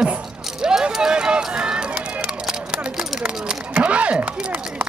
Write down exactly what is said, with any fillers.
Come on!